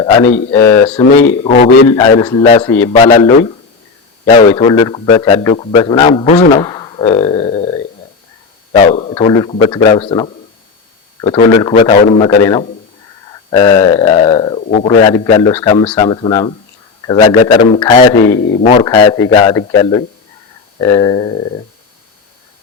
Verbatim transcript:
እኔ ስሜ ሮቤል ኃይለ ሥላሴ ይባላልኝ። ያው የተወለድኩበት ያደግኩበት ምናምን ብዙ ነው። ያው የተወለድኩበት ትግራይ ውስጥ ነው። የተወለድኩበት አሁንም መቀሌ ነው። ወቅሮ ያድጋለሁ እስከ አምስት ዓመት ምናምን። ከዛ ገጠርም ካያቴ ሞር ካያቴ ጋር አድጋለሁ።